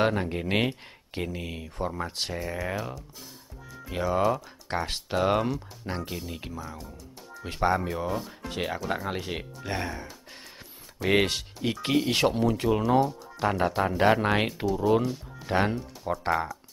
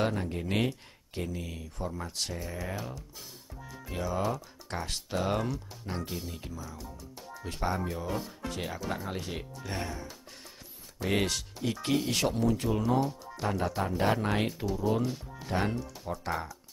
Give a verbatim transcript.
nang kene kene format cell ya, custom nang kene iki mau. Wis paham ya? Sik aku tak ngalih sik. Lah. Wis iki iso munculno tanda-tanda naik turun dan kotak.